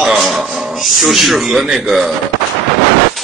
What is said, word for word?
啊啊啊！就适合那个